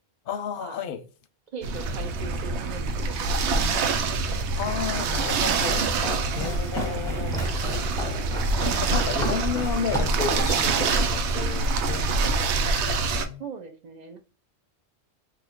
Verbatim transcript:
ああ、はい。ケーキを回収するために作るものとか。ああ、なるほど。おー。なんかいろんなもうそういう感じですね。そうですね。